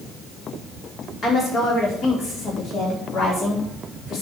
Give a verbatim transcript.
I must go over to Fink's, said the kid, rising.